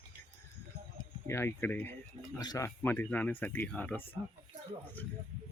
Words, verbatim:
या इकडे अशा आतमध्ये जाण्यासाठी हा रस्ता